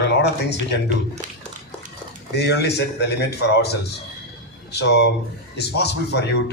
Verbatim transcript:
There are a lot of things we can do. We only set the limit for ourselves. So it's possible for you to